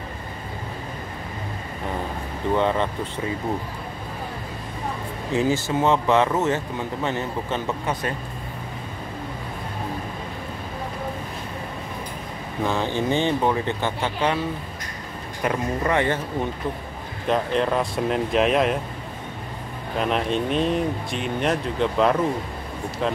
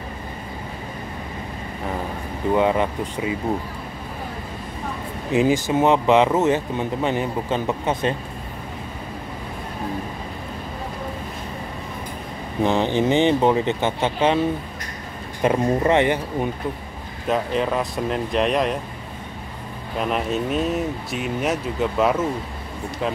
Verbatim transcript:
Nah, dua ratus ribu. Ini semua baru ya teman-teman ya, bukan bekas ya. hmm. Nah, ini boleh dikatakan termurah ya untuk daerah Senen Jaya ya, karena ini jinnya juga baru, bukan